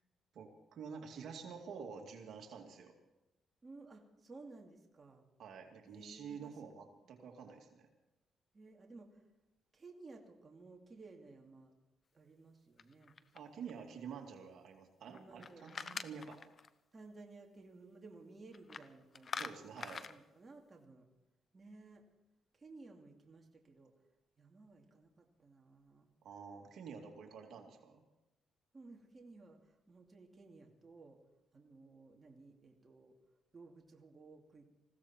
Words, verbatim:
僕はなんか東の方を縦断したんですよ。うん、あ、そうなんですか。はい。なんかえー、西の方東。は全くわかんないですね。えー、あ、でも、ケニアとかも綺麗な山ありますよね。あ、ケニアはキリマンジャロがあります。キリあ、あれ、タマンジャロ。ンザニアか。タンザニア系の、まあでも見えるぐらいの感じそうですね、はい。なのかな、多分。ねえ。ケニアも行きましたけど、山は行かなかったな。ああ、ケニアどこ行かれたんですか？うん、ケニアは、本当にケニアと、あの、何、えっと、動物保護区